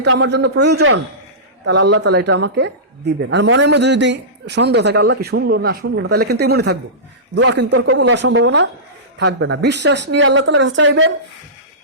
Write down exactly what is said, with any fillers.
এটা আমার জন্য প্রয়োজন, তাহলে আল্লাহ তাআলা এটা আমাকে দিবেন। আর মনের মধ্যে যদি সন্দেহ থাকে আল্লাহ কি শুনলো না শুনলো না, তাহলে কিন্তু এমনই থাকবো, দোয়া কিন্তু আর কবুল হওয়ার সম্ভাবনা থাকবে না। বিশ্বাস নিয়ে আল্লাহ তাআলার কাছে চাইবেন,